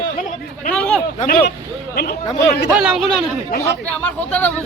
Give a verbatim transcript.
নামো নামো নামো নামো নামো তুমি আমার কথা